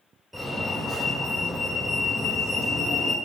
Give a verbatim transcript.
(no speech)